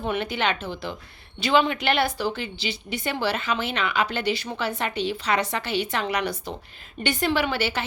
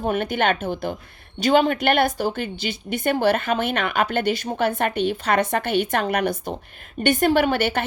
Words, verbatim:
बोलणं तिला आठवतं. जीवा म्हटलेला असतो की जि डिसेंबर हा महिना आपल्या देशमुखांसाठी फारसा काही चांगला नसतो. डिसेंबरमध्ये काही